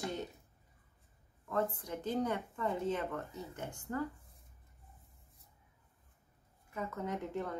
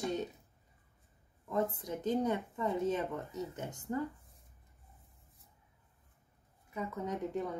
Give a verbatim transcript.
znači od sredine pa lijevo i desno, kako ne bi bilo